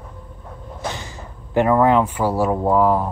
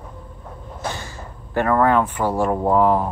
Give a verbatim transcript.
been around for a little while.